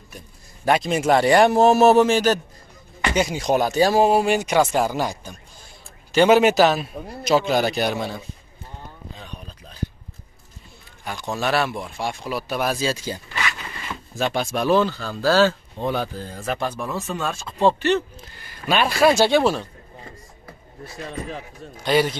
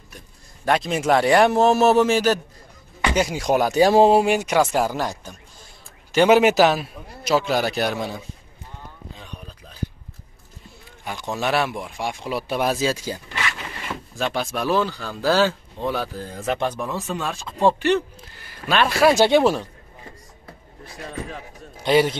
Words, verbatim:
Dokumentlari ham muammo bo'lmaydi, texnik holati ham muammo bo'lmaydi, kraskalarini aytdim. Temir metan choklar akalar mana. Holatlar. Arqonlar ham bor, favqulodda vaziyatga. Zapas balon hamda holati. Zapas balon simlari chiqib qopti-yu. Narxi qancha aka buni? Qayerga